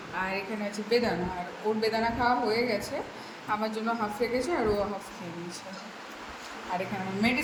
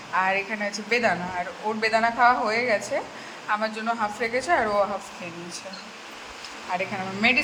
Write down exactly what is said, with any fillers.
আর এখানে আছে বেদানা, আর ওর বেদানা খাওয়া হয়ে গেছে, আমার জন্য হাফ রেখেছে আর ও হাফ খেয়ে নিয়েছে। আর এখানে আমার মেডিসিন